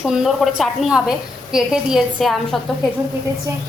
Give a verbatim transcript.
সুন্দর করে চাটনি হবে, কেটে দিয়েছে, আমসত্ত্ব খেজুর কেটেছে,